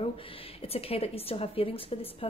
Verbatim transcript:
It's okay that you still have feelings for this person.